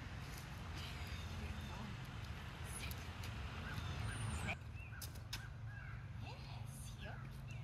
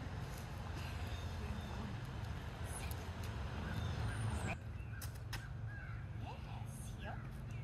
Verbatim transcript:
Yes, here.